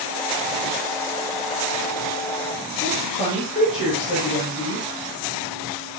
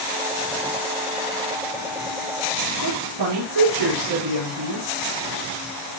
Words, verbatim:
Funny creatures, said the young bee.